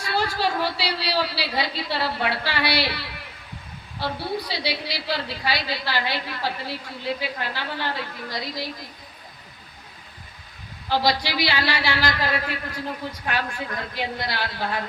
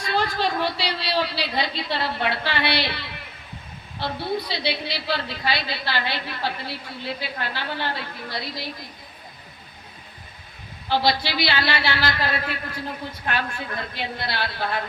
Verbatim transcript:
सोच कर रोते हुए वो अपने घर की तरफ बढ़ता है और दूर से देखने पर दिखाई देता है कि पत्नी चूल्हे पे खाना बना रही थी, मरी नहीं थी। और बच्चे भी आना जाना कर रहे थे, कुछ न कुछ काम से घर के अंदर आज बाहर